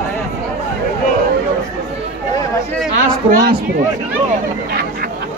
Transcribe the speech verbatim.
Aspro, aspro.